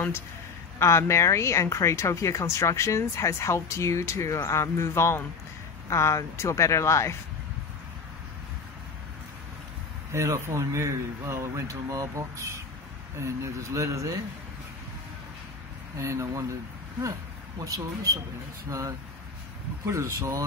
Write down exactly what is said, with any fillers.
Uh, Mary and Creatopia Constructions has helped you to uh, move on uh, to a better life? How did I find Mary? Well, I went to a mailbox and there was a letter there, and I wondered, huh, what's all this about? So I put it aside.